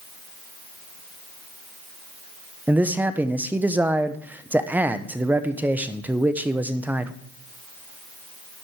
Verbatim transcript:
And this happiness he desired to add to the reputation to which he was entitled.